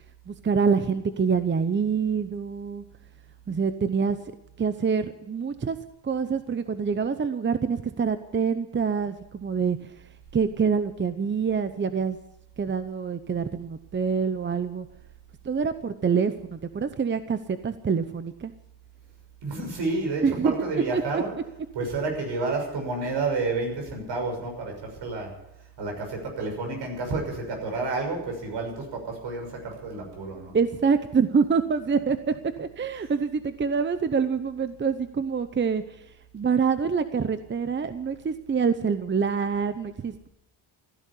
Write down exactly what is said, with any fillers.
buscar a la gente que ya había ido. O sea, tenías que hacer muchas cosas, porque cuando llegabas al lugar tenías que estar atenta, así como de qué, qué era lo que había, si habías quedado, quedarte en un hotel o algo. Pues todo era por teléfono. ¿Te acuerdas que había casetas telefónicas? Sí, de hecho parte de viajar pues era que llevaras tu moneda de veinte centavos, ¿no? Para echársela a la caseta telefónica en caso de que se te atorara algo, pues igual tus papás podían sacarte del apuro, ¿no? Exacto. O sea, o sea, si te quedabas en algún momento así como que varado en la carretera, no existía el celular, no existía